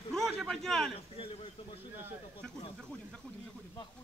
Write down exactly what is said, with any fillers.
Руки подняли! Заходим, заходим, заходим, заходим.